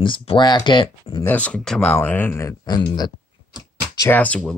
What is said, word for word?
this bracket, and this can come out, and, and the chassis would